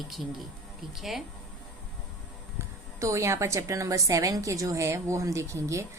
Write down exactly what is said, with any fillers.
देखेंगे। ठीक है, तो यहाँ पर चैप्टर नंबर सेवन के जो है वो हम देखेंगे।